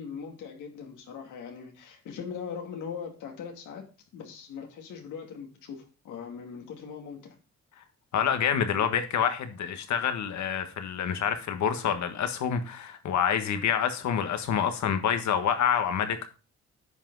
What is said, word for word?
ممتع جدا بصراحة يعني. الفيلم ده رغم ان هو بتاع ثلاث ساعات، بس ما بتحسش بالوقت لما بتشوفه، هو من من كتر ما هو ممتع. اه لا جامد، اللي هو بيحكي واحد اشتغل آه، في ال- مش عارف في البورصة ولا الأسهم، وعايز يبيع أسهم والأسهم أصلا بايظة وواقعة وعمال يك-